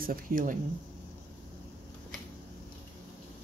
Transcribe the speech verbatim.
of healing.